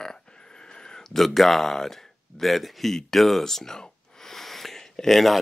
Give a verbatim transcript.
the God that he does know. And I